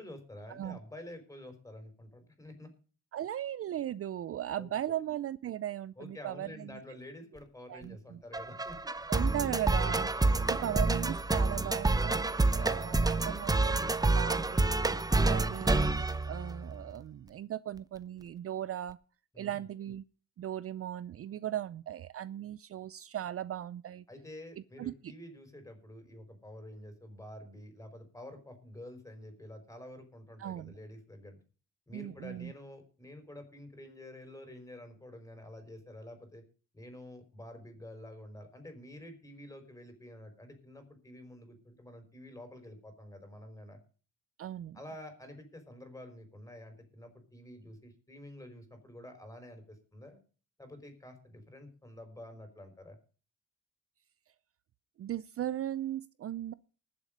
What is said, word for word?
చూస్తారా? అంటే ఆ! అబ్బాయిలే ఎక్కువ చూస్తారనుకుంటుంటాను నేను. అలా ఏం లేదు. అబ్బాయిలు, ఓకే. అమ్మాయిలని తేడా ఏముంటుంది? ఓకే. పవర్ అవునులెండి. దాంట్లో రేంజర్స్ లేడీస్ కూడా పవర్ రేంజర్స్ ఉంటారు గదా! ఉంటారు గదా! సో, పవర్ రేంజర్స్ చాలా బావుంటాయి. ఆహ్, మొత్తం అలాగే అండ్ ఆహ్, ఇంకా కొన్ని కొన్ని డోరా హ్మ్. ఇలాంటివి, డోరేమోన్ ఇవి గూడా ఉంటాయి. అన్ని షోస్ చాలా బావుంటాయి. అయితే మీరు ఇప్పటికి టీవీ జూసేటప్పుడు ఈ ఒక పవర్ రేంజర్స్, బార్బీ లేపోతే పవర్ పఫ్ గర్ల్స్ అని జెప్పి ఇలా చాలా వరకు ఉంటుంటాయి కదా! అవును. లేడీస్ దగ్గర. మీరు హ్మ్. కూడా హ్మ్. నేను, నేను కూడా పింక్ రేంజర్, యెల్లో రేంజర్ అనుకోవడం గాని అలా చేసారా? లేపోతే నేను బార్బీ గర్ల్ లాగా ఉండాలి. అంటే మీరే టీవీలోకి వెళ్ళిపోయినట్టు అంటే చిన్నప్పుడు టీవీ ముందు కూర్చుంటే మనం టీవీ లోపలికెళ్ళిపోతాం గదా! మనం గాన. అవును. అలా అనిపించే సందర్భాలు మీకున్నాయా? అంటే చిన్నప్పుడు టీవీ చూసి స్ట్రీమింగ్‌లో చూసినప్పుడు గూడా అలానే అనిపిస్తుందా? లేపోతే కాస్త డిఫరెన్స్ ఉందబ్బా! అన్నట్లు అంటారా? డిఫరెన్స్ ఉందా?